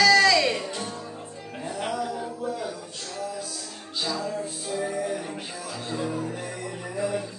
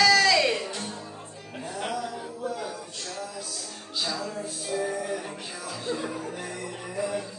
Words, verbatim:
Counterfeit and calculated.